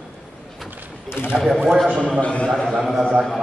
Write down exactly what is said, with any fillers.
Ich habe ja vorher schon mal gesagt, sagen wir